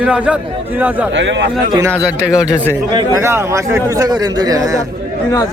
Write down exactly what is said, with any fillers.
তিন হাজার তিন হাজার তিন হাজার টাকা উঠেছে। মাসে করেন তো তিন হাজার।